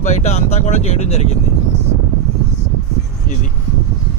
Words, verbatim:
బయట అంతా కూడా చేయడం జరిగింది. ఇది